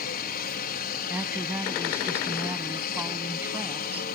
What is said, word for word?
After that, it was just a matter of following tracks.